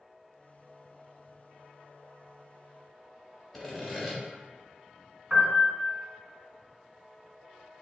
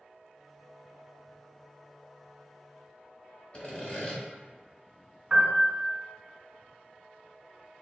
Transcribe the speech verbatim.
(no speech)